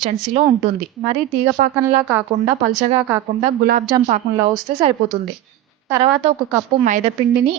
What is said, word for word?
కన్సిస్టెన్సీలో ఉంటుంది. మరి తీగ పాకంలా కాకుండా పల్చగా కాకుండా గులాబ్ జామ్ పాకంలా వస్తే సరిపోతుంది. తర్వాత ఒక కప్పు మైదాపిండిని